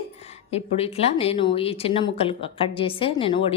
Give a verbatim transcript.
ఇప్పుడు ఇట్లా నేను ఈ చిన్న ముక్కలు కట్ చేసే నేను